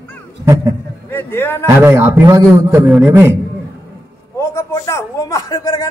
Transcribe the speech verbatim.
හැබැයි අපි වගේ උත්තමයෝ නෙමෙයි. ඕක පොඩ්ඩක් හුවමාරු කරගන්න